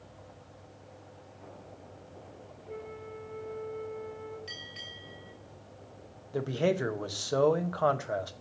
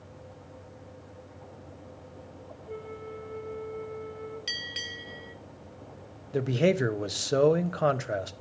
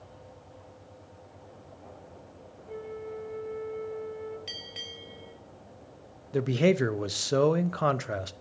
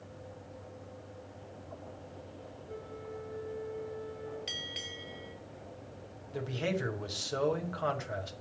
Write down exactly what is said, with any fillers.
Their behavior was so in contrast